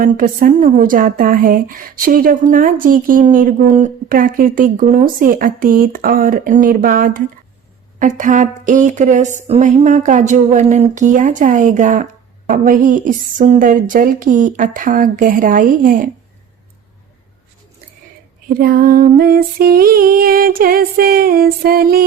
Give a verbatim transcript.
मन प्रसन्न हो जाता है। श्री रघुनाथ जी की निर्गुण प्राकृतिक गुणों से अतीत और निर्बाध अर्थात एक रस महिमा का जो वर्णन किया जाएगा वही इस सुंदर जल की अथाह गहराई है। राम सिया जैसे सली